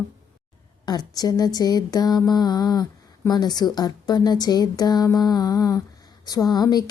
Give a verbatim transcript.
అర్చన చేద్దామా, మనసు అర్పణ చేద్దామా, స్వామికి